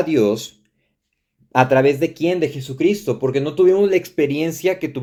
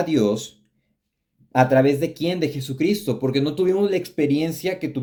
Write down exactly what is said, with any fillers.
a Dios a través de quién, de Jesucristo, porque no tuvimos la experiencia que tuvimos